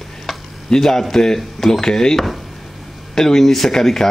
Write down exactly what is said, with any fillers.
gli date l'ok e lui inizia a caricare